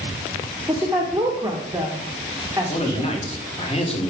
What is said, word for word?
What's it that Will grunt, though? Well, he's nice, handsome.